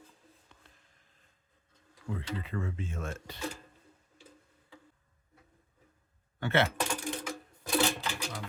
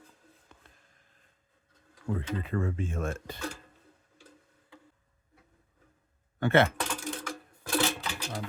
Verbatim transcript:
We're here to reveal it. Okay. Um,